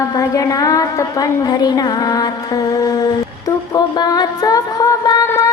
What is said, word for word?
भजनात पंढरीनाथ तुकोबाच खोबा